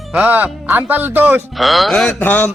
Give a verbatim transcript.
হ্যাঁ আমি পারলে দোষ থাম